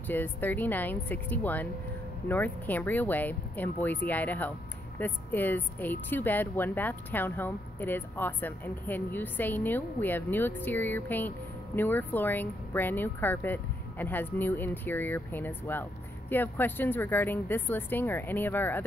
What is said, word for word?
which is thirty-nine sixty-one North Cambria Way in Boise, Idaho. This is a two-bed, one-bath townhome. It is awesome, and can you say new? We have new exterior paint, newer flooring, brand new carpet, and has new interior paint as well. If you have questions regarding this listing or any of our other